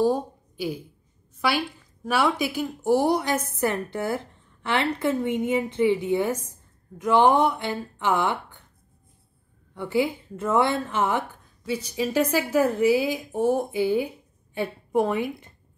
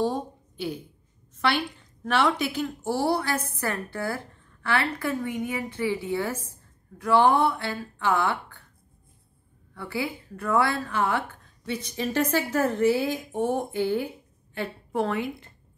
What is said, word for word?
O A. Fine. Now taking O as center and convenient radius, draw an arc. Okay, draw an arc which intersect the ray O A at point